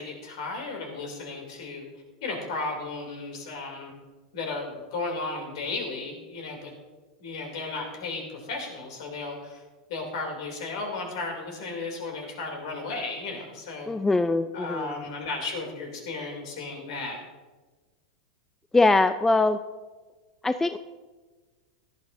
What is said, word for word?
get tired of listening to, you know, problems um, that are going on daily, you know, but you know, they're not paid professionals, so they'll they'll probably say, "Oh, well, I'm tired of listening to this," or they'll try to run away, you know. So Mhm, mhm. um, I'm not sure if you're experiencing that. Yeah, well, I think